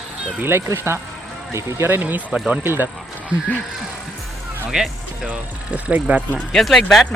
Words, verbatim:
So be like Krishna, defeat your enemies but don't kill them. Okay, so just like Batman. Just like Batman.